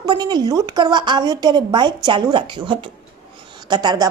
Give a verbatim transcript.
બનીને લૂંટ કરવા આવ્યો ત્યારે બાઇક ચાલુ રાખ્યું હતું. કતારગામ